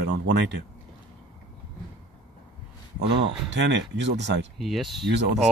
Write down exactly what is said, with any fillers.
Around one eighty. Oh no, no, turn it. Use the other side. Yes. Use the other oh. side.